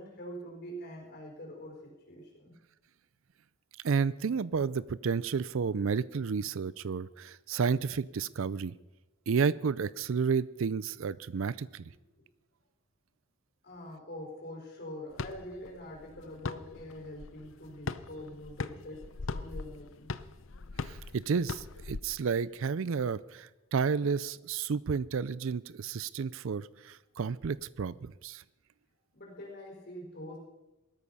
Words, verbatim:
have to be an either or situation. And think about the potential for medical research or scientific discovery. A I could accelerate things uh, dramatically. Ah, oh, for sure. I read an article about A I helping to discover new drugs that truly amazing. It is. It's like having a tireless, super intelligent assistant for complex problems. But then I see those